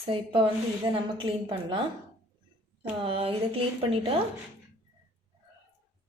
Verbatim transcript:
So இப்போ வந்து இதை நம்ம க்ளீன் பண்ணலாம். இதை க்ளீன் பண்ணிட்டா